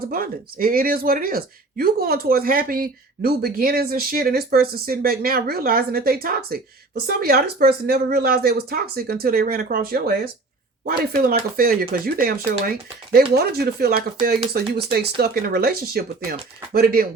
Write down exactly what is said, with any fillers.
abundance. It, it is what it is. You going towards happy new beginnings and shit, and this person sitting back now realizing that they toxic. For some of y'all, this person never realized they was toxic until they ran across your ass. Why they feeling like a failure? Because you damn sure ain't. They wanted you to feel like a failure so you would stay stuck in a relationship with them, but it didn't